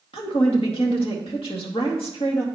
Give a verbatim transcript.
I'm going to begin to take pictures right straight up